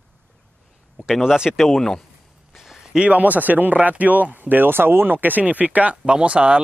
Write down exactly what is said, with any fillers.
Ok, nos da siete uno. Y vamos a hacer un ratio de dos a uno. ¿Qué significa? Vamos a darle